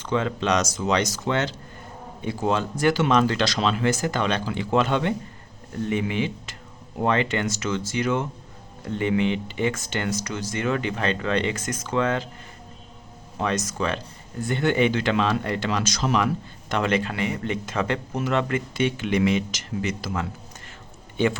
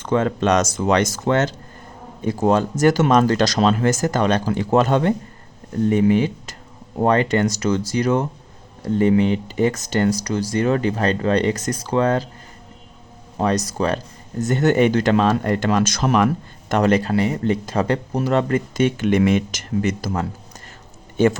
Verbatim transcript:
Square plus Y square equal, যেহেতু মান দুইটা সমান হয়েছে তাহলে এখন ইকুয়াল হবে limit Y tends to zero limit x tends to zero divide by x square Y square. যেহেতু এই দুইটা মান এইটা মান সমান তাহলে এখানে লিখতে হবে পুনরাবৃত্তিক লিমিট বিদ্যমান। এফ